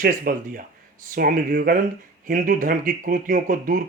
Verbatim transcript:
विशेष बल दिया। स्वामी विवेकानंद हिंदू धर्म की कुरीतियों को दूर